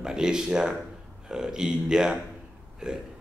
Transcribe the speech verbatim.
Malaysia, uh, India, uh,